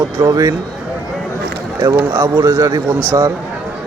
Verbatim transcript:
প্রবীণ এবং আবু রেজা রিপন স্যার